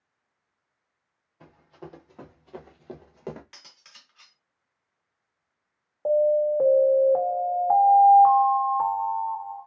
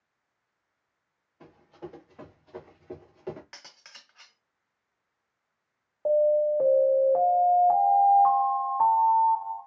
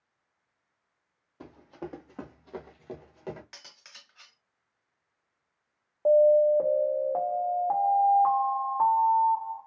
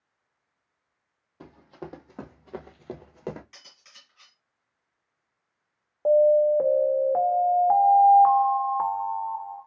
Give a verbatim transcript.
(no speech)